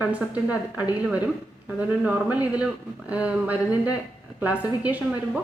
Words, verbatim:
കൺസെപ്റ്റിൻ്റെ അടിയിൽ വരും. അതൊരു നോർമൽ ഇതിൽ മരുന്നിൻ്റെ ക്ലാസിഫിക്കേഷൻ വരുമ്പോൾ